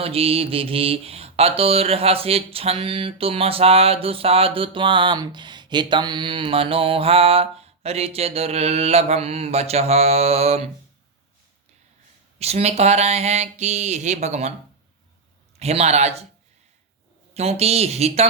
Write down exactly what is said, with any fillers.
जीविभिः अतुर्हसिच्छन्तुम साधु साधु त्वां हितं मनोहारिच दुर्लभम वचः। इसमें कह रहे हैं कि हे भगवान, हे महाराज, क्योंकि हितम